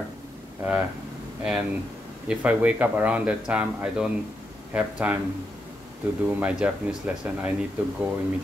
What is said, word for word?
uh, and if I wake up around that time, I don't have time to do my Japanese lesson. I need to go immediately.